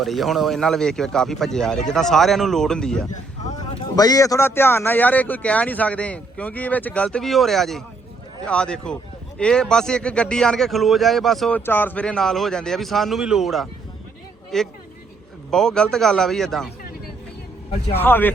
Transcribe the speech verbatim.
ਰਹੀ ਹੈ। ਹੁਣ ਇਹਨਾਂ ਨਾਲ ਵੇਖ ਕੇ ਕਾਫੀ ਭੱਜੇ ਆ ਰਹੇ ਜਿੱਦਾਂ ਸਾਰਿਆਂ ਨੂੰ ਲੋੜ ਹੁੰਦੀ ਆ। ਬਈ ਇਹ ਥੋੜਾ ਧਿਆਨ ਨਾਲ ਯਾਰ, ਇਹ ਕੋਈ ਕਹਿ ਨਹੀਂ ਸਕਦੇ ਕਿਉਂਕਿ ਇਹ ਵਿੱਚ ਗਲਤ ਵੀ ਹੋ ਰਿਹਾ ਜੀ। ਤੇ ਆਹ ਦੇਖੋ ਇਹ ਬਸ ਇੱਕ ਗੱਡੀ ਆਣ ਕੇ ਖਲੋ ਜਾਏ ਬਸ ਉਹ ਚਾਰ ਸਵੇਰੇ ਨਾਲ ਹੋ ਜਾਂਦੇ ਆ ਵੀ ਸਾਨੂੰ ਵੀ ਲੋੜ ਆ। ਇਹ ਬਹੁਤ ਗਲਤ ਗੱਲ ਆ ਬਈ ਏਦਾਂ।